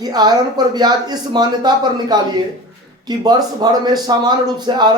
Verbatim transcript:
कि आयरन पर ब्याज इस मान्यता पर निकालिए कि वर्ष भर में समान रूप से आयरन